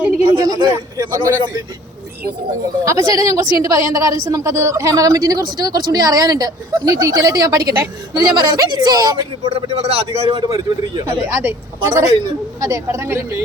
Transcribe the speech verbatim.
അപ്പൊ ചേട്ടാ ഞാൻ കുറച്ച് കഴിഞ്ഞിട്ട് പറയാം. എന്താ കാരണം നമുക്കത് ഹേമ കമ്മിറ്റിനെ കുറിച്ചിട്ട് കുറച്ചുകൂടി അറിയാനുണ്ട്. ഇനി ഡീറ്റെയിൽ ആയിട്ട് ഞാൻ പഠിക്കട്ടെ. ഞാൻ പറയാം. അതെ അതെ അതെ പഠനം കഴിഞ്ഞു.